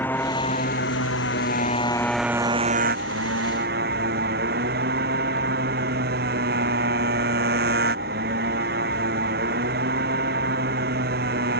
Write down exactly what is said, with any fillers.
(no speech)